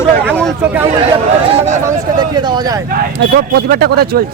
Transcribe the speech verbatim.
আঙুল চোখে আঙুল দিয়ে মানুষকে দেখিয়ে দেওয়া যায়। প্রতিবাদটা কোথায় চলছে?